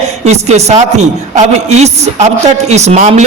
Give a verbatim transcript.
इसके साथ ही अब इस अब तक इस मामले